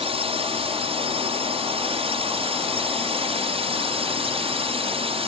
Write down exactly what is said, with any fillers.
(no speech)